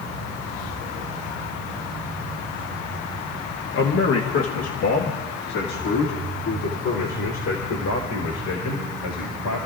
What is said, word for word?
"A Merry Christmas, Bob," said Scrooge, with a earnestness that could not be mistaken, as he clapped